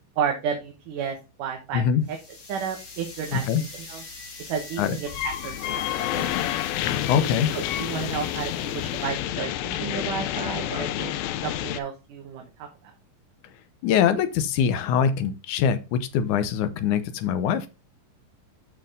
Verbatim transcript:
or W P S Wi-Fi Mhm. protected setup if you're not Okay. using those, because these Got can it. get hackers into. Okay. So, do you wanna know how to switch devices during secure Wi-Fi, or is it something else you wanna talk about? Yeah, I'd like to see how I can check which devices are connected to my Wi-F